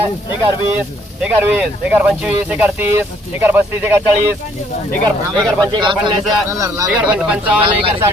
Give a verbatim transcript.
एकार वीस एकार वीस एकार पंचवीस एकार तीस एकार पस्तीस एकार चाळीस एकार एकार पंचे एकार पन्नास एकार पंचावन्न एकार साठ